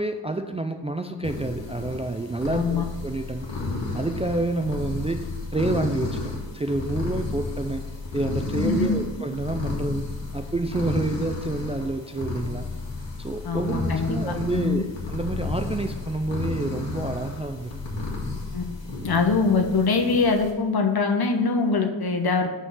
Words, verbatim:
அதுக்கு நமக்கு மனசு கேட்காது. அடடா! நல்லா இருக்குமா பண்ணிட்டோம். அதுக்காகவே நம்ம வந்து ட்ரே வாங்கி வச்சுட்டோம். சரி ஒரு ரூ. நூறு போட்டோமே. இது அந்த ட்ரேலயே வைப்போம். என்னதான் பண்றது? அப்படின்னு ஒரு இதாச்சும் வந்து அதில வச்சுருவோம் இல்லைங்களா? ஸோ ஆமா, ஒவ்வொரு விஷயமும் கண்டிப்பா. வந்து அந்த மாரி ஆர்கனைஸ் பண்ணும்போதே ரொம்ப அழகா வந்துரும். ம். அதுவும் உங்க துணைவி அதுக்கும் பண்றாங்கன்னா, இன்னும் உங்களுக்கு இதா இருக்கும்.